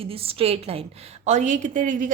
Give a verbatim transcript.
दी straight line. और ये कितने डिग्री का